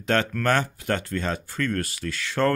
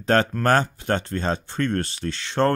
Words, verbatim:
that map that we had previously shown